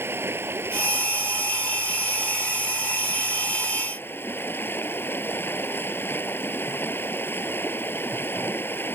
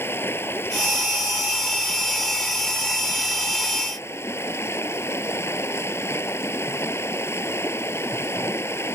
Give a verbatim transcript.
(no speech)